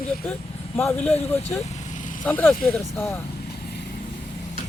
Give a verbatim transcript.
చెప్పి మా విలేజ్కి వచ్చి సంతకాలు స్వీకరిస్తా.